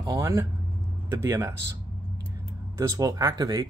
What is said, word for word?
on the B M S. This will activate